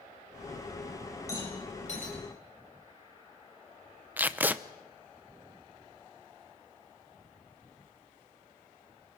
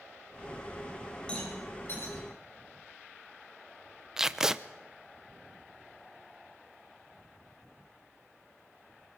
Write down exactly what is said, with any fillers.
(no speech)